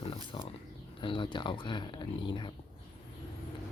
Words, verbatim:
อันดับสองนั้นเราจะเอาแค่อันนี้นะครับ